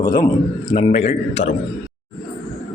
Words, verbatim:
நன்மைகள் தரும்.